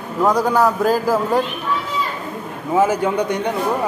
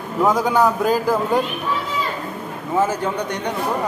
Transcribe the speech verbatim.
ᱱᱚᱣᱟ ᱫᱚ ᱠᱟᱱᱟ ᱵᱨᱮᱰ ᱚᱢᱞᱮᱴ ᱱᱚᱣᱟ ᱞᱮ ᱡᱚᱢ ᱫᱟ ᱛᱮᱦᱮᱧ ᱫᱚ ᱱᱩᱠᱩ